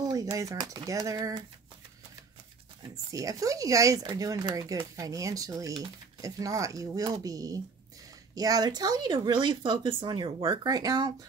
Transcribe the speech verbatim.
You guys aren't together. Let's see. I feel like you guys are doing very good financially. If not, you will be. Yeah, they're telling you to really focus on your work right now.